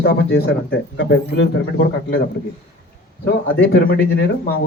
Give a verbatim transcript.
స్థాపన చేశారు అంతే, ఇంకా బెంగళూరు పిరమిడ్ కూడా కట్టలేదు అప్పటికి. సో అదే పిరమిడ్ ఇంజనీర్ మా